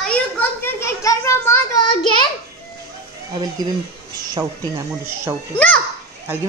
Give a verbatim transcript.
Are you going to get Terramado again? I will give him shouting. I'm going to shout it. No! I'll give